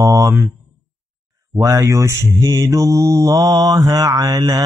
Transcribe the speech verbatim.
ويشهد الله على